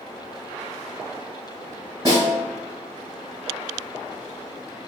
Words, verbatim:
(no speech)